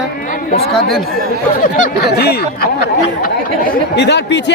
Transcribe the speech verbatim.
उसका दिन जी इधर पीछे